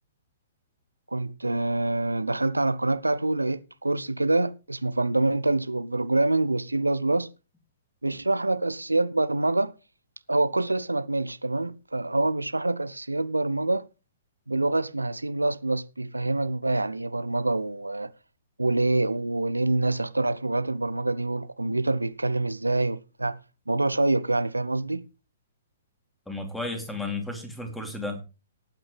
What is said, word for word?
كنت آه، دخلت على القناة بتاعته، لقيت كورس كده اسمه Fundamentals of Programming و C بلس بلس، بيشرح لك أساسيات برمجة. هو الكورس لسه ما كملش تمام، فهو بيشرح لك أساسيات برمجة بلغة اسمها سي بلس بلس. بيفهمك بقى يعني ايه برمجة و... وليه وليه الناس اخترعت لغات البرمجة دي، والكمبيوتر بيتكلم ازاي وبتاع. موضوع شيق يعني، فاهم قصدي؟ طب ما كويس، طب ما نخش نشوف الكورس ده.